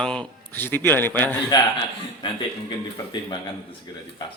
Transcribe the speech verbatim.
C C T V lah ini Pak ya? Ya, nanti mungkin dipertimbangkan untuk segera dipasang.